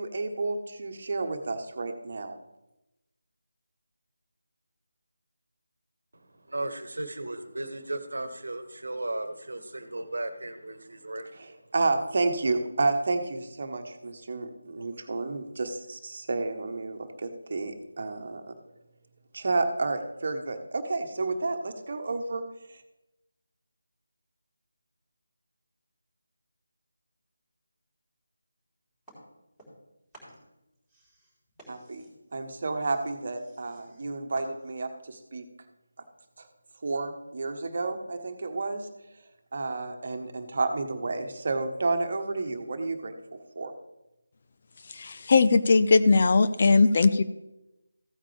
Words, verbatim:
able to share with us right now? No, she said she was busy just now. She'll she'll uh, she'll signal back in when she's ready. Ah, thank you. Uh, thank you so much, Mister Neutron. Just say, let me look at the uh, chat. All right, very good. Okay, so with that, let's go over. Happy. I'm so happy that uh, you invited me up to speak four years ago, I think it was, uh, and, and taught me the way. So, Donna, over to you. What are you grateful for? Hey, good day, good now, and thank you